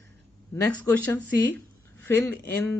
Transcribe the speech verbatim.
Next question C. Fill in